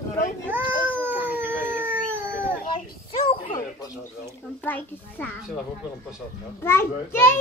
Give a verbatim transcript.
Bij de zaal. Bij de